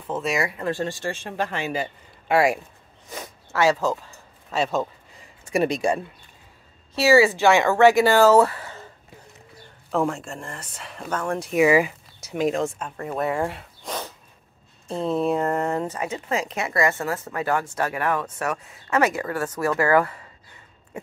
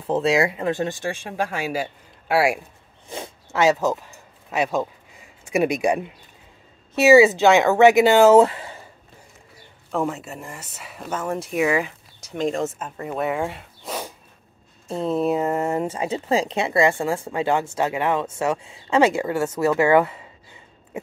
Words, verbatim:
there, and there's a nasturtium behind it. All right, I have hope. I have hope. It's going to be good. Here is giant oregano. Oh my goodness. Volunteer tomatoes everywhere. And I did plant catgrass in this, but my dogs dug it out, so I might get rid of this wheelbarrow.